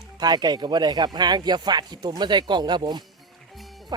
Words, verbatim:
ถ่ายไก่กับบ่ได้ครับหางเกียร์ฟาดขี้ตุ่มมาใส่กล่องครับผม